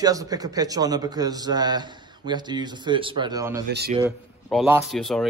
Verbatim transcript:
She has to pick a pitch on her because uh, we have to use a third spreader on her this year, or last year, sorry.